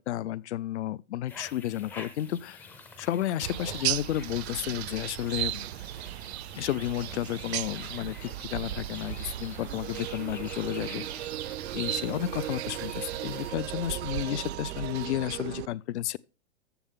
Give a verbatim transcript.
তা আমার জন্য মনে হয় একটু সুবিধাজনক হবে। কিন্তু সবাই আশেপাশে যেভাবে করে বলতেছে যে আসলে এসব রিমোট জবের কোনো মানে ঠিক ঠিকানা থাকে না। কিছুদিন পর তোমাকে বেতন না দিয়ে চলে যাবে। এই সেই অনেক কথাবার্তা শুনতেছি। তো এটার জন্য আসলে নিজের সাথে আসলে নিজের আসলে যে কনফিডেন্স